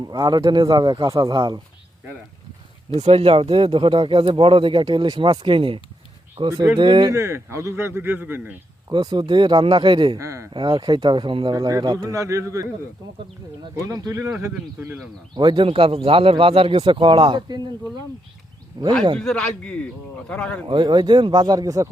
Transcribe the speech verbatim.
আরো টেনে যাবে কাঁচা ঝাল নিচে যাও দে দুশো টাকা যে বড় দেখে একটা ইলিশ মাছ কিনে কচু দে কচু দে রান্না খাই রে আর খাইতে হবে সন্ধ্যাবেলা ওই দিন ঝালের বাজার গেছে কড়া বুঝলেন ওই দিন বাজার গেছে